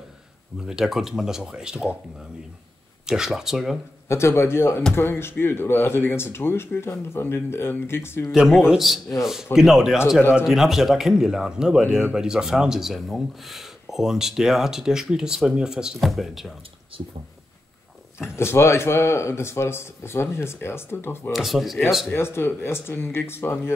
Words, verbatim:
Aber mit der konnte man das auch echt rocken. Irgendwie. Der Schlagzeuger. Hat er bei dir in Köln gespielt? Oder hat er die ganze Tour gespielt dann von den äh, Gigs, die du Der Moritz? Ja, genau, der hat ja da, den habe ich ja da kennengelernt, ne, bei, der, mhm. bei dieser Fernsehsendung. Und der, hat, der spielt jetzt bei mir fest in der Band, ja. Super. Das war, ich war, das war das, das war nicht das erste, doch, war das, das war das erste, erste, erste, ersten Gigs waren hier